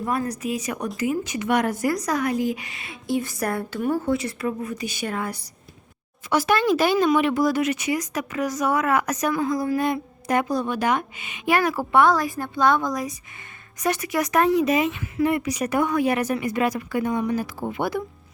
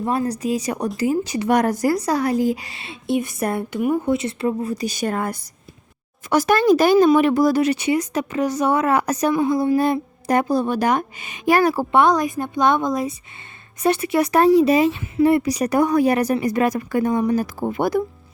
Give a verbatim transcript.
Ванна, здається, один чи два рази взагалі, і все. Тому хочу спробувати ще раз. В останній день на морі була дуже чиста, прозора, а саме головне – тепла вода. Я накупалась, наплавалась. Все ж таки останній день. Ну і після того я разом із братом кинула монетку у воду.